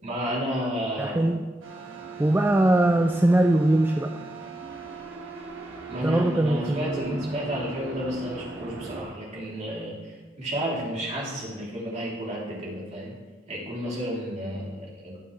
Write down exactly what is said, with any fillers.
ما انا لكن وبقى السيناريو بيمشي بقى. ما ده برضه انا كان انا سمعت سمعت عن الفيلم ده، بس انا ما شفتوش بصراحه. لكن آه، مش عارف، مش حاسس ان الفيلم ده هيكون قد كده، فاهم؟ هيكون مثلا